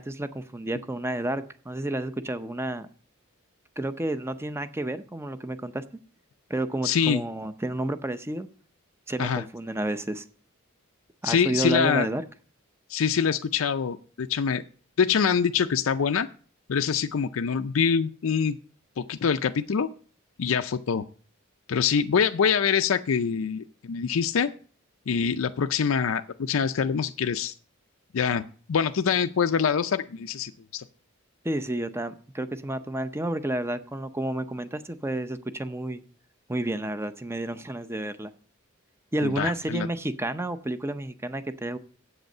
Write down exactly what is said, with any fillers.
antes la confundía con una de Dark. No sé si la has escuchado. Una, creo que no tiene nada que ver con lo que me contaste, pero como, Sí, como tiene un nombre parecido, se me ajá. confunden a veces. ¿Has Sí, oído sí hablar de una de la, Dark? sí, sí la he escuchado. De hecho, me, de hecho, me han dicho que está buena, pero es así como que no vi un poquito del capítulo y ya fue todo. Pero sí, voy a, voy a ver esa que, que me dijiste y la próxima, la próxima vez que hablemos, si quieres, ya. Bueno, tú también puedes ver la de Ozark y me dices si te gustó. Sí, sí, yo ta- creo que sí me va a tomar el tiempo porque la verdad, con lo como me comentaste, pues se escucha muy, muy bien, la verdad, sí me dieron ganas de verla. ¿Y alguna Va, me serie late. mexicana o película mexicana que te haya